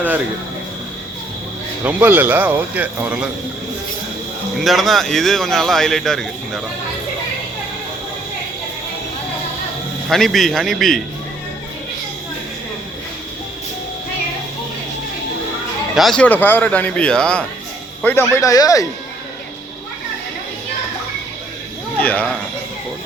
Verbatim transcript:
தான் இருக்கு, ரொம்ப இல்லைல்ல, ஓகே ஓரளவு. இந்த இடம் தான் இது கொஞ்சம் நல்லா ஹைலைட்டாக இருக்கு. இந்த இடம் ஹனிபி ஹனிபி யாஷியோட ஃபேவரட் ஹனிபியா. போயிட்டான் போயிட்டான் ஏய் இங்கேயா